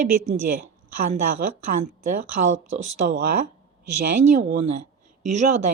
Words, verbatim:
бетінде қандағы қантты қалыпты ұстауға және оны үй жағдайында